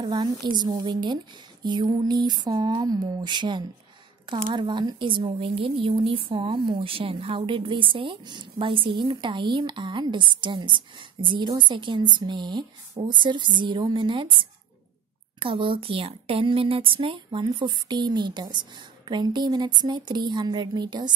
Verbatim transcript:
one is moving in uniform motion. Car one is moving in uniform motion. How did we say? By seeing time and distance. zero seconds में वो सिर्फ zero minutes cover किया. ten minutes में one hundred fifty meters. twenty minutes में three hundred meters